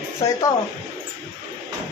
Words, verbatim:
So ito,